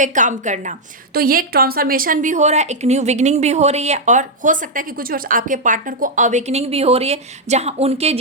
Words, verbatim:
काम करना। तो ये एक ट्रांसफॉर्मेशन भी हो रहा है, एक न्यू बिगिनिंग भी हो रही है, और हो सकता है कि कुछ वर्ष आपके पार्टनर को अवेकनिंग भी हो रही है, जहां उनके